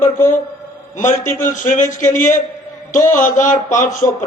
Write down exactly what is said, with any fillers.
को मल्टीपल स्वीवेज के लिए दो हजार पाँच सौ